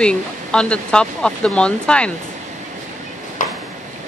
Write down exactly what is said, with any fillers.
On the top of the mountains.